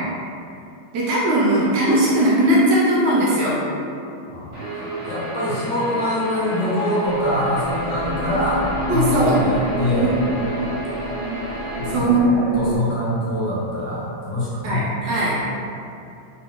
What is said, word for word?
で、多分楽しくなくなっちゃうと思うんですよ。やっぱり仕事の合間に旅行とか遊びがあるから、そうそう。で、そう。とその観光だったら楽しくなはい。る気がはい。する。